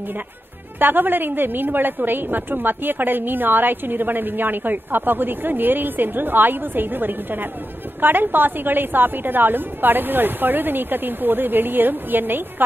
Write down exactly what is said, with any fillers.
தகவலறிந்த மீன்வளத்துறை மற்றும் மத்திய கடல் மீன் ஆராய்ச்சி நிறுவன விஞ்ஞானிகள் அப்பகுதிக்கு நேரில் சென்று ஆய்வு செய்து வருகின்றனர். கடல் பாசிகளை சாப்பிட்டதாலும் படகுகள் பழுது நீக்கத்தின் போது வெளியேறும் எண்ணெய்